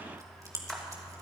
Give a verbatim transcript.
(no speech)